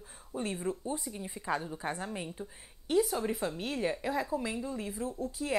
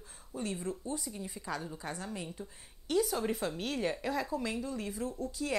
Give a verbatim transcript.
o livro O Significado do Casamento. E sobre família, eu recomendo o livro O Que é